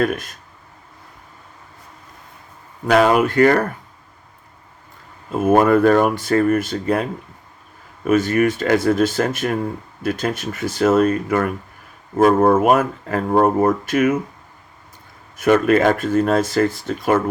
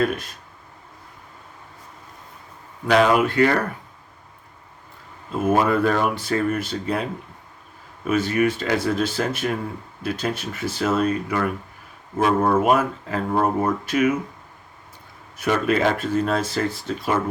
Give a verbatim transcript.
Yiddish. Now here, one of their own saviors again. It was used as a detention detention facility during World War One and World War Two. Shortly after the United States declared